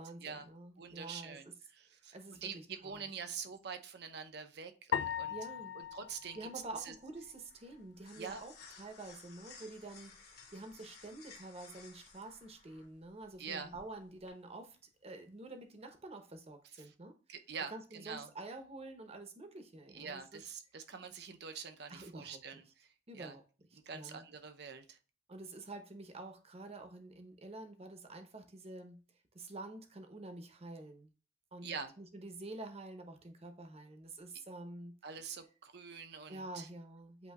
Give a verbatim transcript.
Ja, Wahnsinn, ne? Ja, es wunderschön. ist es ist Und die wirklich die wohnen ja traumhaft. so weit voneinander weg und und Ja, und trotzdem die haben gibt's aber auch 'n dieses gutes System. Die haben ja ja, auch teilweise, ne, wo die dann die haben so Stände teilweise an den Straßen stehen, ne, also von den ja, Bauern, die dann oft äh, nur damit die Nachbarn auch versorgt sind, ne? ge Da ja, kannst du genau. umsonst Eier holen und alles Mögliche, ja. Ja, Das ist das das kann man sich in Deutschland gar nicht überhaupt vorstellen. nicht, Ja, überhaupt 'ne nicht, ganz ja. andere Welt. Und es ist halt für mich auch grade auch in in Irland war das einfach diese das Land kann unheimlich heilen und Ja, nicht nur die Seele heilen, aber auch den Körper heilen. Das ist, i ähm alles so grün und ja, ja, ja.